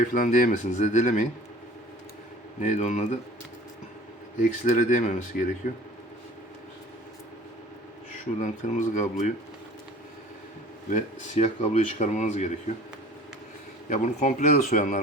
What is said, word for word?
falan değmesin, zedelemeyin. Neydi onun adı? Eksilere değmemesi gerekiyor. Şuradan kırmızı kabloyu ve siyah kabloyu çıkarmanız gerekiyor. Ya bunu komple de soyanlar